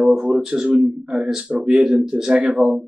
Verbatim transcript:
we voor het seizoen ergens probeerden te zeggen van